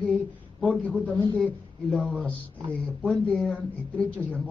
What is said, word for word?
porque justamente los eh, puentes eran estrechos y angostos.